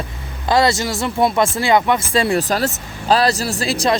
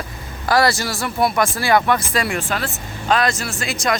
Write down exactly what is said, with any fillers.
Aracınızın pompasını yakmak istemiyorsanız aracınızın iç